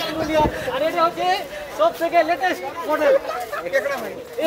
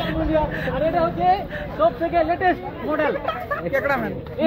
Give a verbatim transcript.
আর এটা হচ্ছে সবথেকে লেটেস্ট মডেল।